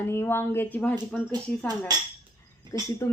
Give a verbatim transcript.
आणि वांग्याची भाजी पण कशी सांगा, कशी तुम्ही